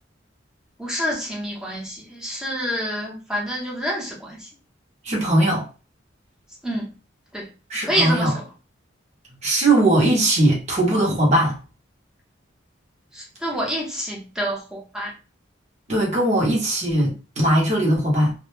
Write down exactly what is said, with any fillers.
不是亲密关系，是反正就认识关系。是朋友，嗯，对，是可以这朋友，么说，是我一起徒步的伙伴，是我一起的伙伴。对，跟我一起来这里的伙伴。